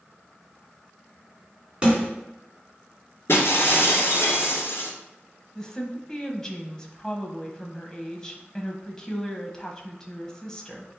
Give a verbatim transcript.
The sympathy of Jean was probably from her age and her peculiar attachment to her sister.